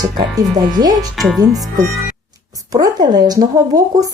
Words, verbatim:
і вдає, що він спить. З протилежного боку